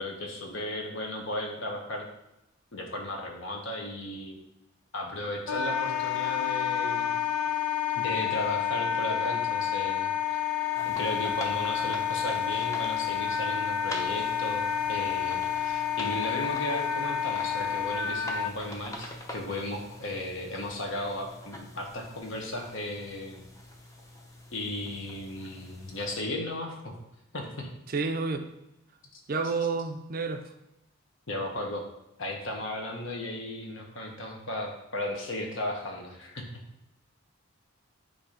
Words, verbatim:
Creo que es súper bueno poder trabajar de forma remota y aprovechar la oportunidad de, de trabajar por acá. Entonces, creo que cuando uno hace las cosas bien, van a seguir saliendo proyectos. eh, y lo mismo que habéis comentado, o sea, que bueno que hicimos un buen match, que podemos, eh, hemos sacado a- hartas conversas eh, y, y a seguir nomás, po. Sí, obvio. Ya vos, negro. Ya vos, Paco, ahí estamos hablando y ahí nos conectamos pa- para seguir trabajando.